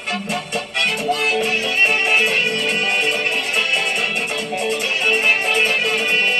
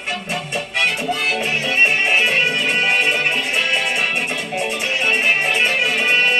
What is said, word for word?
(no speech)